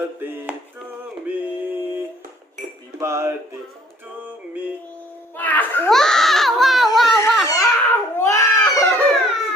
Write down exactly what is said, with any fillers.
birthday to me. Happy birthday to me. Wow! Wow! Wow! Wow!